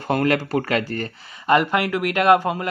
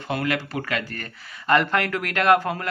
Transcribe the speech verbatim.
Formula पे put कर दीजिए। अल्फा इंटू बीटा का फॉर्मूला